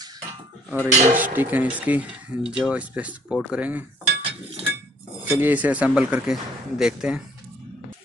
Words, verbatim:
और ये स्टिक है इसकी जो इस पे सपोर्ट करेंगे। चलिए इसे असेंबल करके देखते हैं।